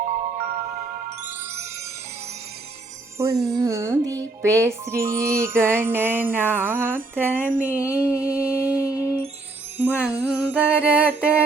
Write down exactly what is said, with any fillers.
ವಂದಿಪೆ Shri ಗಣನಾಥನೇ ಮಂದರತ